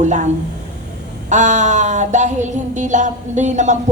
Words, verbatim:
lang. Uh, dahil hindi, la, hindi naman po